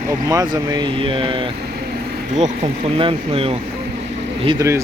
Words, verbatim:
обмазаний двохкомпонентною гідроізоляцією.